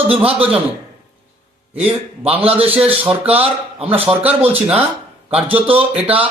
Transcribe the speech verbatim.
দুর্ভাগ্যজনক। এই বাংলাদেশের সরকার, আমরা সরকার বলছি না, কার্যত এটা